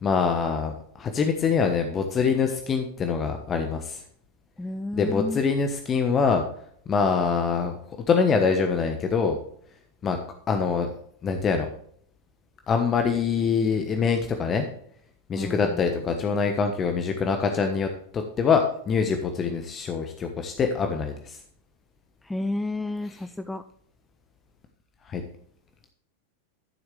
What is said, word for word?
まあ、蜂蜜にはね、ボツリヌス菌ってのがあります。うーで、ボツん。リヌス菌は、まあ、大人には大丈夫なんやけど、まあ、あの、なんていうの、あんまり免疫とかね、未熟だったりとか、腸内環境が未熟な赤ちゃんにとっては、乳児ボツリヌス症を引き起こして危ないです。へえ、さすが。はい。